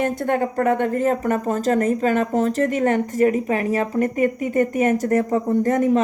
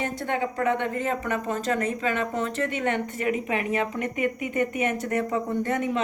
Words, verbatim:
Inch ਦਾ ਕੱਪੜਾ ਤਾਂ ਵੀਰੇ ਆਪਣਾ ਪਹੁੰਚਾ ਨਹੀਂ ਪੈਣਾ। ਪਹੁੰਚੇ ਦੀ ਲੈਂਥ ਜਿਹੜੀ ਪੈਣੀ ਆ ਆਪਣੇ ਤੇਤੀ ਤੇਤੀ ਇੰਚ ਦੇ ਆਪਾਂ ਕੁੰਦਿਆਂ ਦੀ